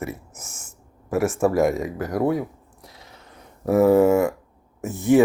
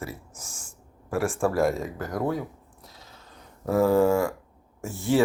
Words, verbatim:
три. Переставляє якби героїв. Е, є